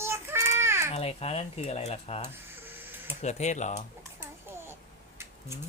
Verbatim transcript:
นี่ค่ะอะไรคะนั่นคืออะไรล่ะคะมะเขือเทศเหรอ